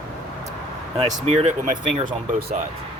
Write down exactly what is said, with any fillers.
and I smeared it with my fingers on both sides.